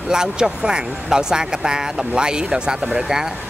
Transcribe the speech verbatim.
ឡើងចុះខ្លាំងដោយសារកត្តាតម្លៃដោយសារតម្រូវការ